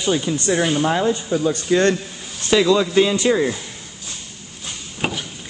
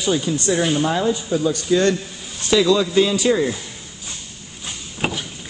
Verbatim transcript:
Especially considering the mileage, but it looks good. Let's take a look at the interior.